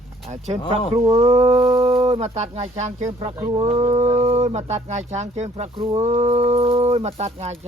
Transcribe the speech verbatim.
เชิญพระครูเอ้ยมาตัดงายช้างเชิญพระครูเอ้ยมาตัดงายช้างเชิญพระครูเอ้ยมาตัดงาย